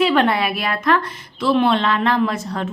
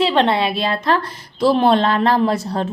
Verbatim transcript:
बनाया गया था? तो मौलाना मजहरू